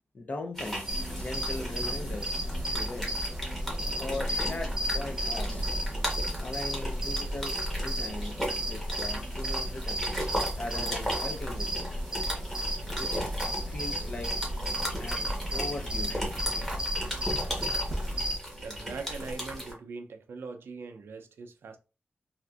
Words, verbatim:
Downtimes, gentle reminders, events, or shared quiet hours, aligning digital design with the human rhythm rather than fighting with it, which feels like an overdue shift. That alignment between technology and rest is fascinating